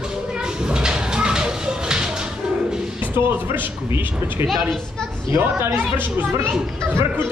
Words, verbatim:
Z toho z vršku, víš? Počkej, tady. Jo, tady z vršku, z vrchu. Z vrchu